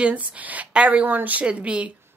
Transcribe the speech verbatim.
Everyone should be